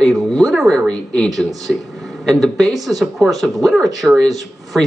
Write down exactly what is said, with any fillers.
a literary agency. And the basis, of course, of literature is free